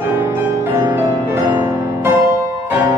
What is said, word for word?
(no speech)